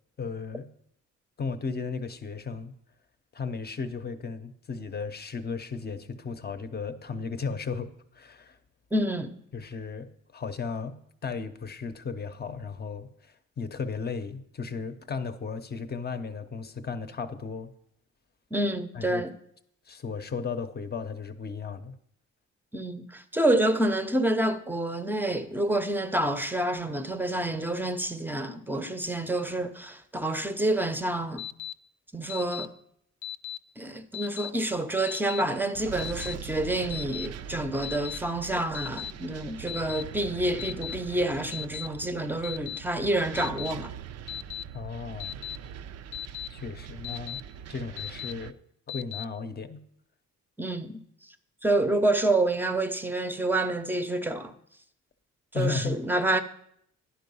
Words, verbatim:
呃，跟我对接的那个学生，他没事就会跟自己的师哥师姐去吐槽这个他们这个教授，嗯就是好像待遇不是特别好，然后也特别累，就是干的活儿其实跟外面的公司干的差不多，嗯，但是对。所收到的回报它就是不一样的。嗯，就我觉得可能特别在国内，如果是你的导师啊什么，特别像研究生期间、博士期间，就是导师基本上怎么说，呃，不能说一手遮天吧，但基本就是决定你整个的方向啊，嗯，这个毕业毕不毕业啊什么这种，基本都是他一人掌握嘛。哦，确实，那这种还是会难熬一点。嗯，所以如果是我，我应该会情愿去外面自己去找，就是哪怕